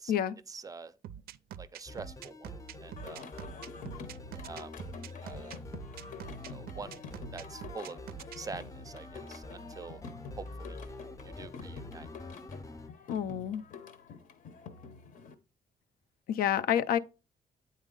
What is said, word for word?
it's yeah. it's uh, like a stressful one, and um, um, uh, you know, one that's full of sadness, I guess, until hopefully you do reunite. Oh. Yeah, I I